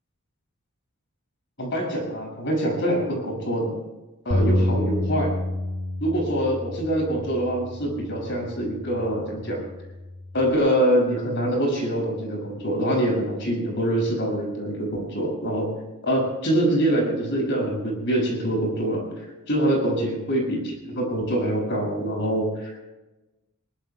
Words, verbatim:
坦白讲啊，坦白讲，这两个工作呢，呃，有好有坏。如果说我现在的工作的话，是比较像是一个怎样讲，那个你很难能够学到东西的工作，然后你也很难去能够认识到人的一个工作，然后呃，就是直接来讲，就是一个很没没有前途的工作了，就是他的工钱会比其他的工作还要高，然后